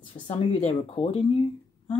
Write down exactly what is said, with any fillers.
For some of you, they're recording you.